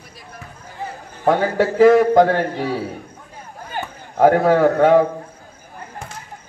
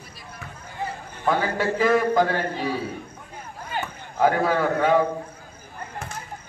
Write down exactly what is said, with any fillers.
பன்னெண்டுக்கு பதினஞ்சு. அருமையான டிராப்.